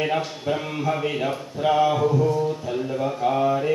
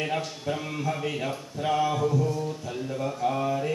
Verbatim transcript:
ब्रह्मविदः प्राहुः तल्वकारे